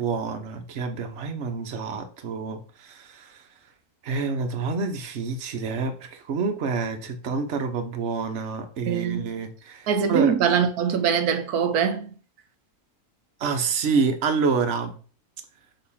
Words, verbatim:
Buona, che abbia mai mangiato? È una domanda difficile, eh, perché comunque c'è tanta roba buona Sì. e... Ad esempio mi Allora, parlano molto bene del Kobe. ah sì, allora,